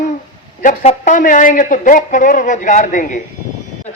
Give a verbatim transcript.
जब सत्ता में आएंगे तो दो करोड़ रोजगार देंगे।